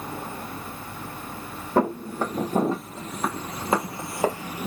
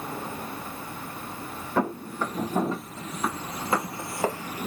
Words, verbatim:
(no speech)